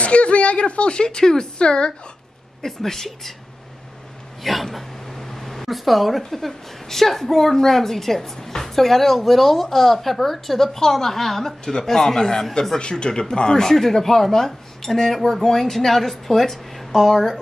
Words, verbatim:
Excuse me, I get a full sheet too, sir. It's my sheet. Yum. His phone. Chef Gordon Ramsay tips. So he added a little uh, pepper to the Parma ham. To the Parma ham. The prosciutto di Parma. The prosciutto di Parma. And then we're going to now just put our